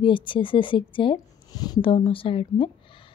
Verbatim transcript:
भी अच्छे से सिक जाए दोनों साइड में।